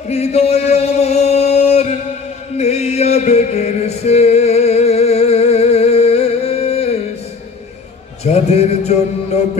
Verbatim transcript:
হৃদয় আমার নেই আবেগের শেষ, যাদের জন্য